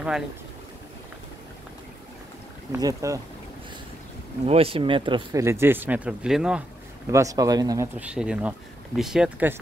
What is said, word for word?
Маленький. Где-то восемь метров или десять метров в длину, два с половиной метра в ширину. Беседка.